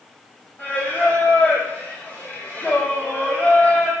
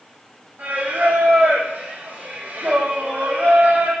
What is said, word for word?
(no speech)